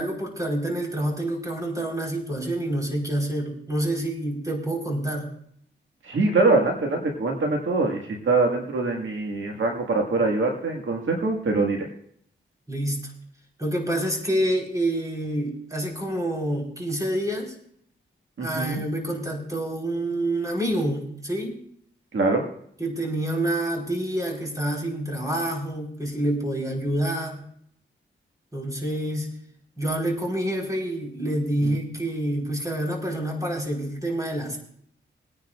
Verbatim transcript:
Porque ahorita en el trabajo tengo que afrontar una situación y no sé qué hacer. No sé si te puedo contar. Sí, claro, adelante, adelante, cuéntame todo. Y si está dentro de mi rango para poder ayudarte en consejo, te lo diré. Listo. Lo que pasa es que eh, hace como quince días ah, Ujú. me contactó un amigo, ¿sí? Claro. Que tenía una tía que estaba sin trabajo, que si le podía ayudar. Entonces, yo hablé con mi jefe y les dije que, pues, que había una persona para hacer el tema de las